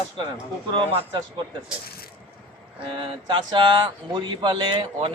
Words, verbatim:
চাষ করেন, পুকুরেও মাছ চাষ করতেছে। চাষা মুরগি পালে,